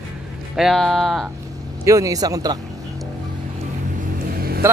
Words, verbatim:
Kaya yun, yung isa kong truck.